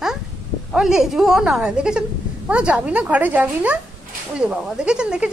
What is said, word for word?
হ্যাঁ ও লেজুও না দেখেছেন, কোনো যাবি না ঘরে যাবি না, ওলে বাবা দেখেছেন দেখেছেন।